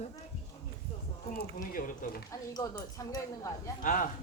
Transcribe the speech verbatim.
그럼 보는 게 어렵다고. 아니 이거 너 잠겨 있는 거 아니야? 아.